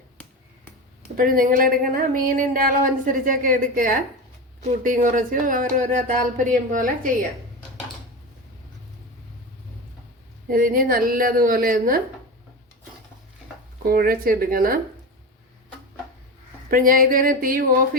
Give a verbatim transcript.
ഇപ്പോഴും നിങ്ങളെടുക്കണ മീനിൻ്റെ അളവനുസരിച്ചൊക്കെ എടുക്കുക. കൂട്ടിയും കുറച്ചും അവരവരെ താല്പര്യം പോലെ ചെയ്യാം. ഇതിന് നല്ലതുപോലെ ഒന്ന് കുഴച്ചെടുക്കണം. ഇപ്പം ഞാൻ ഇതുവരെ തീ ഓഫ്